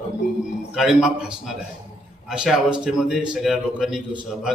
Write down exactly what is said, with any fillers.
काळीमा फासणार आहे. अशा अवस्थेमध्ये सगळ्या लोकांनी जो सहभाग